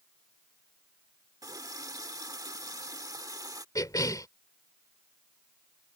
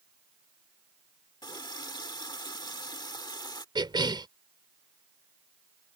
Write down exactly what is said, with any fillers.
(no speech)